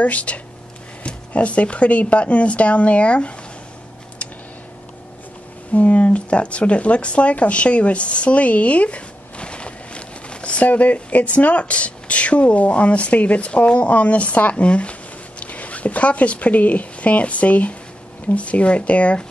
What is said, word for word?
First has the pretty buttons down there, and that's what it looks like. I'll show you a sleeve. So there, it's not tulle on the sleeve, it's all on the satin. The cuff is pretty fancy, you can see right there.